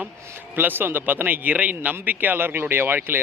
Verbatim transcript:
plus வந்து பார்த்தோன்னா இறை நம்பிக்கையாளர்களுடைய வாழ்க்கையில்